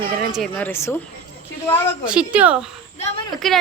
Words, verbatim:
വിതരണം ചെയ്യുന്ന റിസു ഷിറ്റോ